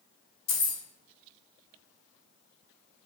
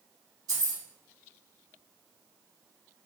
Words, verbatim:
(no speech)